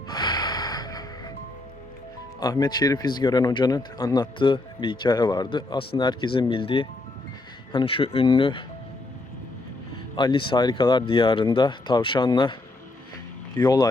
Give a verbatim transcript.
Ahmet Şerif İzgören Hoca'nın anlattığı bir hikaye vardı. Aslında herkesin bildiği, hani şu ünlü Alice Harikalar Diyarı'nda tavşanla yol